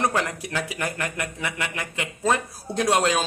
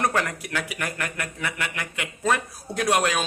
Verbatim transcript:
no kwa na na na na na na point ou gen doit avoir